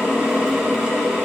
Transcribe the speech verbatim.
(no speech)